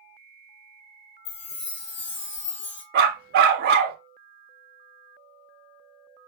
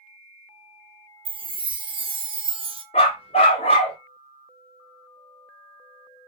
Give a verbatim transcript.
(no speech)